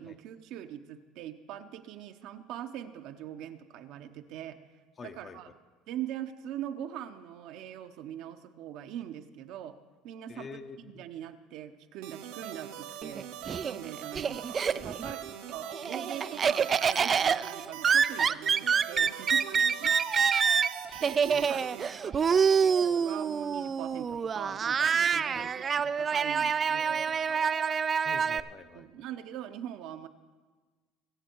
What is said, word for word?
の吸収率って一般的に さんパーセント が上限とか言われてて、だから全然普通のご飯の栄養素見直す方がいいんですけど、みんなサプ信者になって効くんだ効くんだって言って飲んでるじゃないですか。うーわなんだけど日本はあんまり